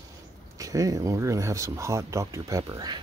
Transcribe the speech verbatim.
Okay, and we're gonna have some hot Doctor Pepper.